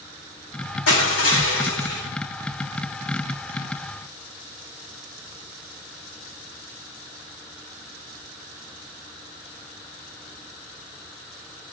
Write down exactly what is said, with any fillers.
(no speech)